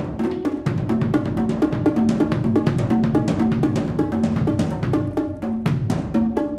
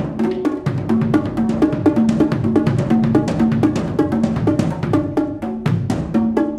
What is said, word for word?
(no speech)